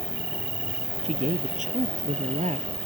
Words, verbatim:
She gave a choked little laugh.